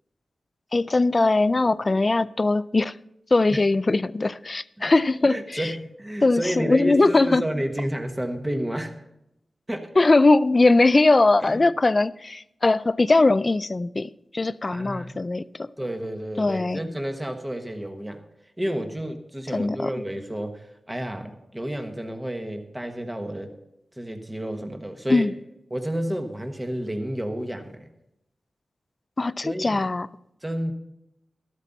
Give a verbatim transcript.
诶，真的诶，那我可能要多有做一些有氧的，所以是不是？所以你的意思是说你经常生病吗？也没有啊，就可能呃比较容易生病，就是感冒之啊，类的。对对对对对，这对，真的是要做一些有氧，因为我就之前我就认真的。为说，哎呀，有氧真的会代谢到我的这些肌肉什么的，所以嗯，我真的是完全零有氧哎，哦，真所以假？真